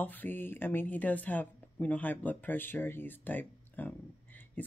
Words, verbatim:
healthy. I mean, he does have, you know, high blood pressure. He's di um, he's